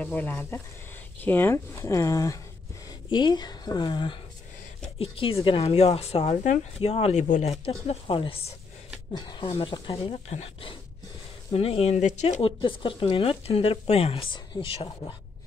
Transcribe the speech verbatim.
bo'ladi. Keyin и ikki yuz gramm yog' soldim. Yog'li bo'ladi, xudo xolis. Xamirni qaranglar qanaqa. Buni endicha o'ttiz qirq minut tindirib qo'yamiz inshaalloh.